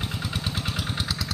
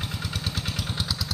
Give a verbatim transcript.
(no speech)